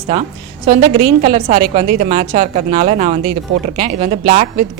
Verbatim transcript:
தான். ஸோ இந்த green colour சாரீக்கு வந்து இது மேட்சாக இருக்கிறதுனால நான் வந்து இது போட்டிருக்கேன். இது வந்து பிளாக் வித்